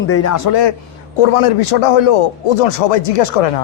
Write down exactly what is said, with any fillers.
দেই না। আসলে কোরবানির বিষয়টা হলো ওজন সবাই জিজ্ঞেস করে না।